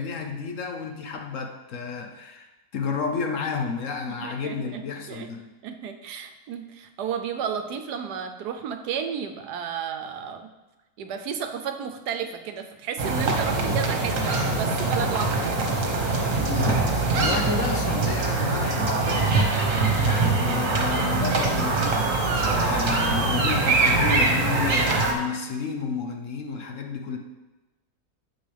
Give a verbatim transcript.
ليها جديدة وانت حابة ت- تجربيها معاهم. لا انا عاجبني اللي بيحصل ده. هو بيبقى لطيف لما تروح مكان يبقى يبقى فيه ثقافات مختلفة كده، فتحس ان انت رحت كذا حتة مش بس بلد واحدة. الواحد يحصل ممثلين ومغنيين والحاجات دي كلها.